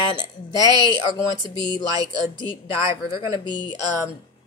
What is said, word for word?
And they are going to be like a deep diver. They're going to be um,